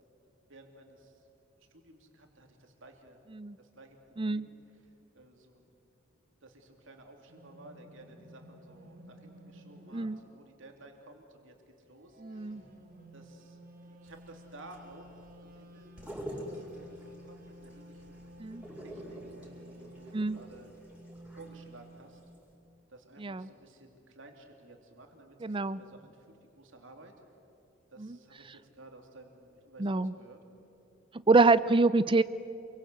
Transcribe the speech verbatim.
während meines Studiums gehabt, da hatte ich das gleiche, Mhm. das gleiche Mhm. Problem, äh, so, dass ich so 'n kleiner Aufschieber war, der gerne die Sachen so nach hinten geschoben hat, Mhm. wo die Deadline kommt und jetzt geht's los. Mhm. Das ich habe das da auch am Ende tatsächlich angefangen mit 'ner ähnlichen Mhm. Technik, wie du Mhm. gerade vorgeschlagen hast, das einfach Ja. so 'n bisschen kleinschrittiger zu machen, damit sich's nicht Genau. mehr so anfühlt wie große Arbeit. Mhm. Das habe ich jetzt grade aus deinem Hinweis Genau. rausgehört. Oder halt Priorität